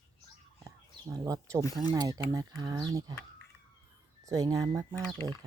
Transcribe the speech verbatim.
มารับชมข้างในกันนะคะนี่ค่ะสวยงามมากๆเลยค่ะ